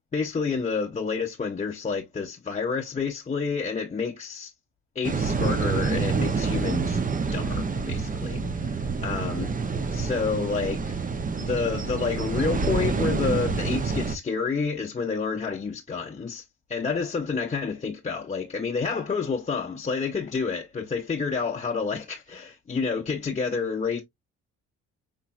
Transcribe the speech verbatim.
basically in the the latest one, there's like this virus basically, and it makes apes smarter and it makes humans dumber, basically. Um, so like the the like real point where the the apes get scary is when they learn how to use guns. And that is something I kind of think about. Like, I mean, they have opposable thumbs, like they could do it, but if they figured out how to like, you know, get together and raise